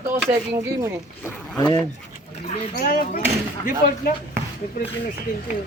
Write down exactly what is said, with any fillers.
Ito second game eh. Ayan. Report na. Report na sa team ko.